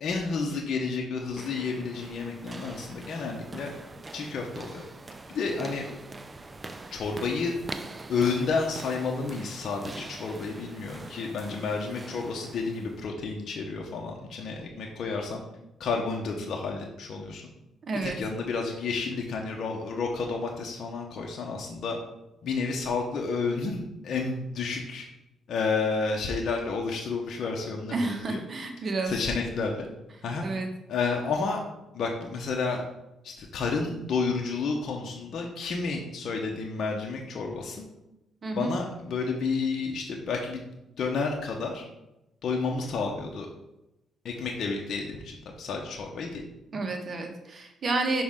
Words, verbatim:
en hızlı gelecek ve hızlı yiyebileceğin yemeklerin arasında genellikle çiğ köfte oluyor. Bir de hani çorbayı öğünden saymalı mıyız sadece çorbayı bilmiyorum ki bence mercimek çorbası deli gibi protein içeriyor falan. İçine ekmek koyarsan karbonhidratı da halletmiş oluyorsun. Bir tek Evet. yanında birazcık yeşillik hani ro- roka domates falan koysan aslında bir nevi sağlıklı öğünün en düşük eee, şeylerle oluşturulmuş versiyonunu üretiyor. Biraz. Seçeneklerle. Aha. Evet. Eee, ama bak mesela işte karın doyuruculuğu konusunda kimi söylediğim mercimek çorbası Hı hı. bana böyle bir işte belki bir döner kadar doymamı sağlıyordu. Ekmekle birlikte yediğim için tabii sadece çorbayı değil. Evet, evet. Yani